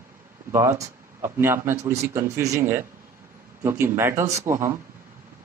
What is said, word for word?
बात अपने आप में थोड़ी सी कंफ्यूजिंग है, क्योंकि मेटल्स को हम